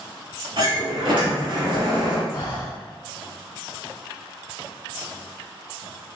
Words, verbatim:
(no speech)